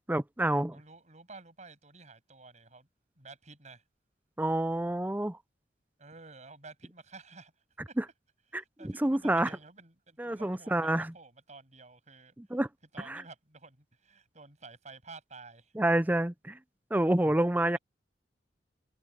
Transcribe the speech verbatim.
แบบเอารู้รู้รู้ป่ะรู้ป่ะไอตัวที่หายตัวเนี่ยเขาแบทพิตนะอ๋อเออเอาแบทพิตมาฆ่าแบทพิตสงสารเป็นพระเอกแล้วเป็นเป็นน่าสงสาตัวละครลับร โผล่มาตอนเดียวคือคือตอนที่แบบโดนโดนสายไฟพาดตาย ใช่ใช่โอ้โหลงมาอย่าง